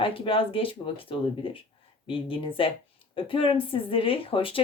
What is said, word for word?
Belki biraz geç bir vakit olabilir. Bilginize. Öpüyorum sizleri. Hoşça